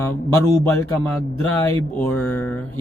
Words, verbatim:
barubal ka mag-drive or